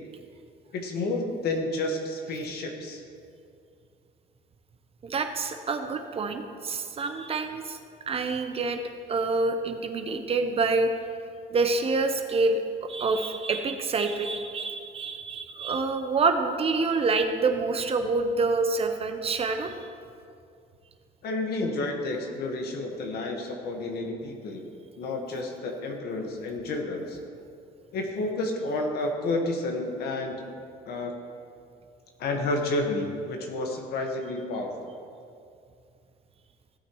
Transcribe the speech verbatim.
It's more than just spaceships. That's a good point. Sometimes I get uh, intimidated by the sheer scale of epic sci-fi. Uh, what did you like the most about the Seventh Shadow? I really enjoyed the exploration of the lives of ordinary people, not just the emperors and generals. It focused on a courtesan and uh, and her journey, which was surprisingly powerful.